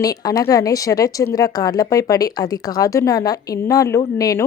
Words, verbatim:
అని అనగానే శరత్చంద్ర కాళ్ళపై పడి, అది కాదు నాన్న, ఇన్నాళ్ళు నేను